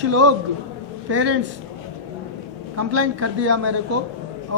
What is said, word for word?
लोग parents complaint कर दिया मेरे को